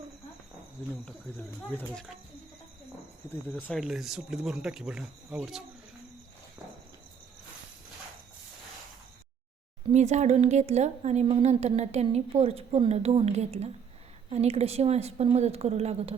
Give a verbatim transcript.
नेऊन टाक इथं इथं साईडला सुपडीत भरून टाकी बरं आवडचं. मी झाडून घेतलं आणि मग नंतर ना त्यांनी पोर्च पूर्ण धुवून घेतला आणि इकडे शिवांश पण मदत करू लागत होता.